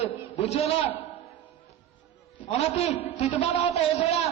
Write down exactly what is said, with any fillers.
Bujuk lah. Orang tu, di tempat apa ya saya?